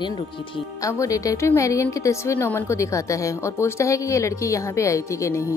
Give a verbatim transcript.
रुकी थी। अब वो डिटेक्टिव मैरियन की तस्वीर नॉमन को दिखाता है और पूछता है कि ये लड़की यहाँ पे आई थी कि नहीं।